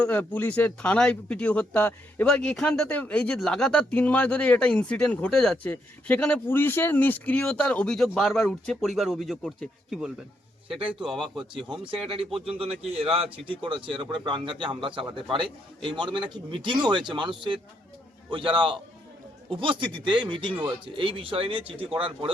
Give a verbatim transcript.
পুলিশের থানায় পিটিয়ে হত্যা, এবার এখানটাতে এই যে লাগাতার তিন মাস ধরে এটা ইনসিডেন্ট ঘটে যাচ্ছে, সেখানে পুলিশের নিষ্ক্রিয়তার অভিযোগ বারবার উঠছে, পরিবার অভিযোগ করছে, কি বলবেন? সেটাই তো অবাক হচ্ছি, হোম সেক্রেটারি পর্যন্ত নাকি এরা চিঠি করেছে এর উপরে প্রাণঘাতী হামলা চালাতে পারে, এই মর্মে নাকি মিটিংও হয়েছে, মানুষের ওই যারা উপস্থিতিতে মিটিং হয়েছে, এই বিষয় নিয়ে চিঠি করার পরে